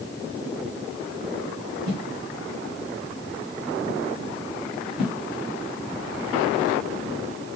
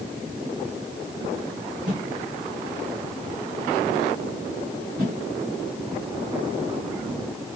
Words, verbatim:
(no speech)